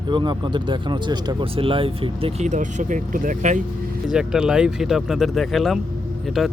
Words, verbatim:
এবং আপনাদের দেখানোর চেষ্টা করছি লাইভ হিট। দেখি দর্শকে একটু দেখাই, এই যে একটা লাইভ হিট আপনাদের দেখালাম, এটা